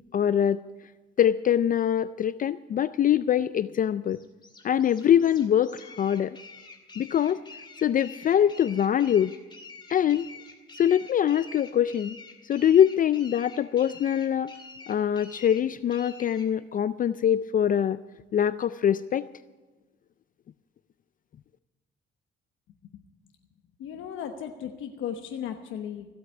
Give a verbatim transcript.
or uh, threaten, uh, threaten, but lead by example. And everyone worked harder because so they felt valued. And so let me ask you a question. So do you think that a personal uh, uh, charisma can compensate for a lack of respect? You know, that's a tricky question actually.